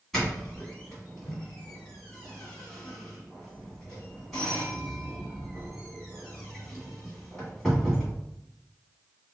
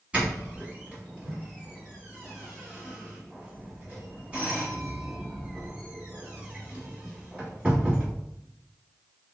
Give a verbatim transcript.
(no speech)